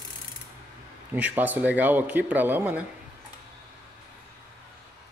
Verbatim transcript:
Um espaço legal aqui para lama, né?